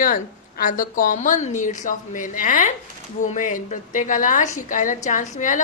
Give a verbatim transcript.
are the common needs of men and women. प्रत्येकाला शिकायला chance मिळाला